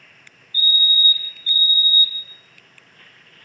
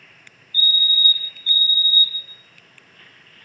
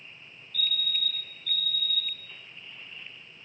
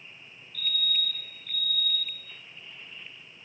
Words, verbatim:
(no speech)